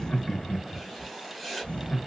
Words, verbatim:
OK, OK, OK. OK.